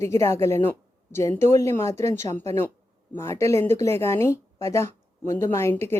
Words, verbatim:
తిరిగి రాగలను, జంతువుల్ని మాత్రం చంపను. మాటలెందుకులే గాని పద, ముందు మా ఇంటికి